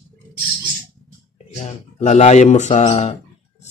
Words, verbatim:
Yan. Lalayan mo sa